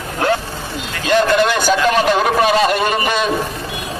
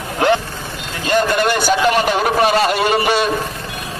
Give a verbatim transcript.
ஏற்கனவே சட்டமன்ற உறுப்பினராக இருந்து